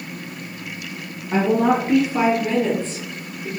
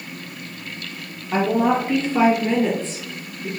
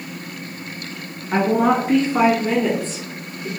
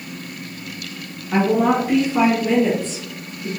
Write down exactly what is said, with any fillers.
I will not be five minutes.